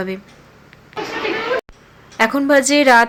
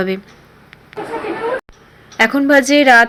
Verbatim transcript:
হবে। এখন বাজে রাত